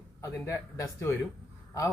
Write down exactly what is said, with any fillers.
അതിൻ്റെ ഡസ്റ്റ് വരും. ആ